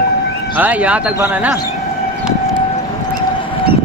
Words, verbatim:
हाँ यहाँ तक बना है ना।